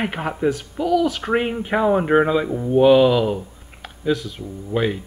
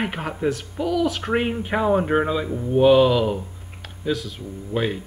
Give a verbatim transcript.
I got this full screen calendar, and I'm like, whoa, this is way